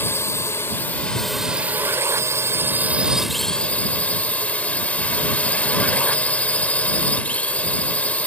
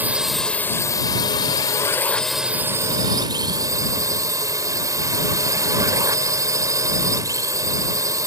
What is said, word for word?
(no speech)